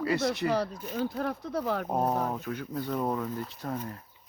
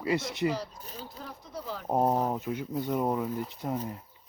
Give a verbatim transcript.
eski. Sadece. Ön tarafta da var. Aa, çocuk mezarı var önde iki tane.